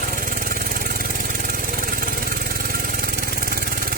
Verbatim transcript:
(no speech)